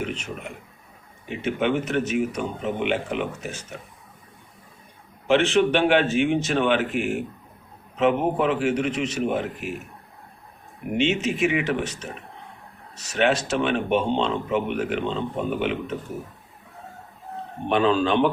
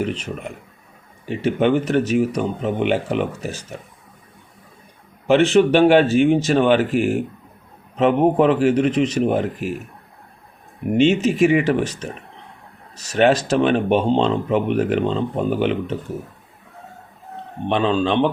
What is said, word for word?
ఎదురు చూడాలి. ఇట్టి పవిత్ర జీవితం ప్రభు లెక్కలోకి తెస్తాడు. పరిశుద్ధంగా జీవించిన వారికి, ప్రభు కొరకు ఎదురు చూసిన వారికి నీతి కిరీటం ఇస్తాడు. శ్రేష్టమైన బహుమానం ప్రభు దగ్గర మనం పొందగలుగుటకు మనం నమ్మకం